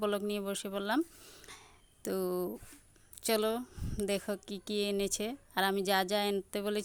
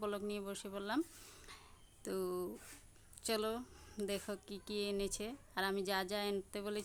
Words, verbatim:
Blog নিয়ে বসে পড়লাম। তো চলো দেখো কি কি এনেছে, আর আমি যা যা আনতে বলেছি